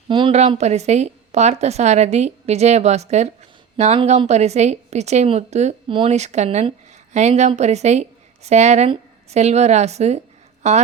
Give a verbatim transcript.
மூன்றாம் பரிசை பார்த்தசாரதி விஜயபாஸ்கர், நான்காம் பரிசை பிச்சைமுத்து மோனிஷ்கண்ணன், ஐந்தாம் பரிசை சேரன் செல்வராசு,